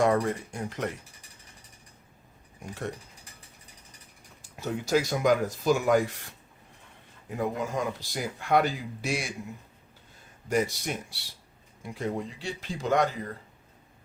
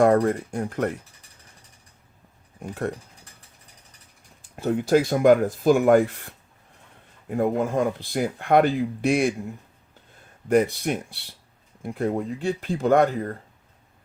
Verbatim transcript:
already in play. Okay. So you take somebody that's full of life, you know, one hundred percent. How do you deaden that sense? Okay, well, you get people out here